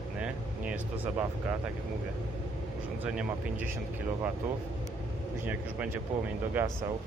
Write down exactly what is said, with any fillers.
Nie? Nie jest to zabawka, tak jak mówię. Urządzenie ma pięćdziesiąt kilowatów. Później jak już będzie płomień dogasał,